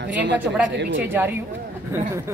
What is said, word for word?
प्रियंका चोपड़ा के पीछे जा रही हूँ।